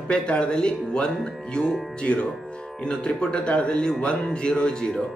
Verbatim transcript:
ಕಪ್ಪೆ ತಾಳದಲ್ಲಿ one you zero, ಇನ್ನು ತ್ರಿಪುಟ ತಾಳದಲ್ಲಿ one zero zero,